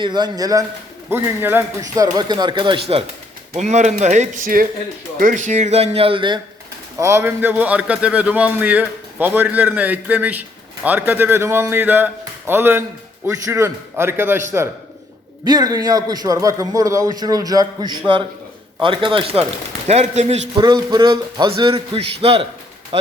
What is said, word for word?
Kırşehir'den gelen, bugün gelen kuşlar bakın arkadaşlar. Bunların da hepsi Kırşehir'den geldi. Abim de bu Arkatepe Dumanlı'yı favorilerine eklemiş. Arkatepe Dumanlı'yı da alın, uçurun arkadaşlar. Bir dünya kuş var. Bakın burada uçurulacak kuşlar. Arkadaşlar tertemiz pırıl pırıl hazır kuşlar.